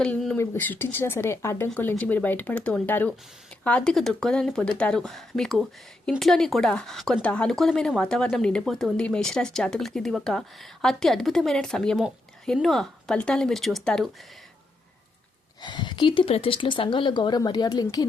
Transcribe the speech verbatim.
ఆటంకాలను మీకు సృష్టించినా సరే అడ్డంకుల నుంచి మీరు బయటపడుతూ ఉంటారు. ఆర్థిక దృక్పథాన్ని పొందుతారు. మీకు ఇంట్లోని కూడా కొంత అనుకూలమైన వాతావరణం నిండిపోతుంది. మేషరాశి జాతకులకి ఇది ఒక అతి అద్భుతమైన సమయము. ఎన్నో ఫలితాలను మీరు చూస్తారు. కీర్తి ప్రతిష్టలు, సంఘాల గౌరవ మర్యాదలు ఇంకే